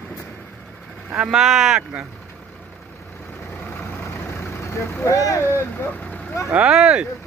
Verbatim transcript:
A máquina. Ei!